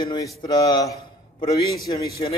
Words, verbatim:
de nuestra provincia misionera.